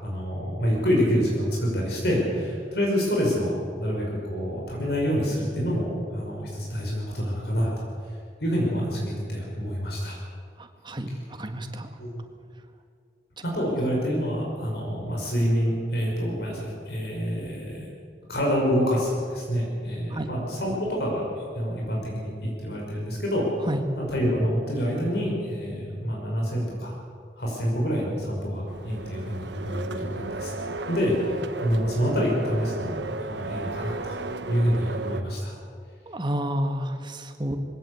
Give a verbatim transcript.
あの、ま、ゆっくりできる時間を作ったりして、とりあえずストレスをなるべくこう溜めないようにするっていうのも、あの、一つ大事なことなのかなというふうにお話聞いてて思いました。あ、はい、わかりました。うん。じゃあと言われているのは、あの、ま、睡眠えっと、ごめんなさい、ええ、体を動かすですね。ええ、はい。ま、散歩とかが、いあの、一般的にいいと言われてるんですけど、はい。ま、太陽が昇ってる間に、ええ、ま、ななせんとかはっせんぽぐらいの散歩がいいっていうふうに言われてるみたいです。で、あの、そのあたり試すと、あの、いいのかなというふうに思いました。ああ、そう